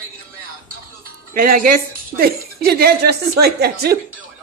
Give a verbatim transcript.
And I guess your dad dresses like that too.